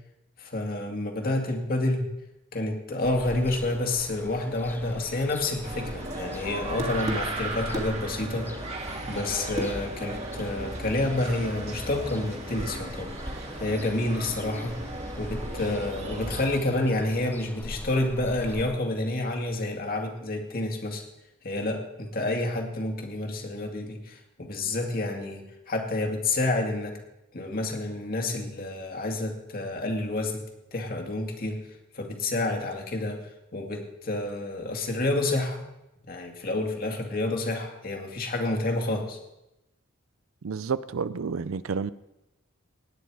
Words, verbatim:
فلما بدأت البادل كانت اه غريبة شوية، بس واحدة واحدة. أصل هي نفس الفكرة يعني، هي اه طبعا مع اختلافات حاجات بسيطة، بس آه، كانت آه، كلعبة هي مشتقة من التنس يعتبر. هي جميل الصراحة، وبت آه، وبتخلي كمان يعني، هي مش بتشترط بقى لياقة بدنية عالية زي الألعاب زي التنس مثلا. هي لأ، أنت أي حد ممكن يمارس الرياضة دي. وبالذات يعني حتى هي بتساعد إنك مثلا الناس اللي عايزة تقلل وزن، تحرق دهون كتير، فبتساعد على كده. وبت أصل الرياضة صحة يعني، في الأول وفي الآخر الرياضة صحة، هي مفيش حاجة متعبة خالص. بالظبط برضو يعني كلام